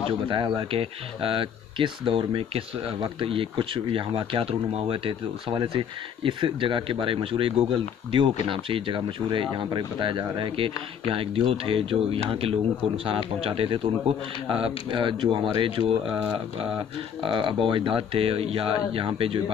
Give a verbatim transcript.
जो बताया हुआ है कि किस दौर में किस वक्त ये कुछ यहाँ वाक़यात रूनुमा हुए थे, तो उस हवाले से इस जगह के बारे में मशहूर है। गोगल दियो के नाम से ये जगह मशहूर है। यहाँ पर बताया जा रहा है कि यहाँ एक दियो थे जो यहाँ के लोगों को नुकसान पहुँचाते थे, तो उनको जो हमारे जो आबा-ओ-अजदाद थे या यहाँ पे जो